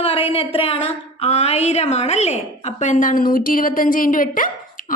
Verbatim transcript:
പറയുന്നത് എത്രയാണ്? ആയിരം ആണല്ലേ. അപ്പൊ എന്താണ്? നൂറ്റി ഇരുപത്തി അഞ്ച് ഇൻറ്റു എട്ട്